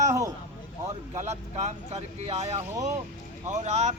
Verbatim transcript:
हो और गलत काम करके आया हो और आप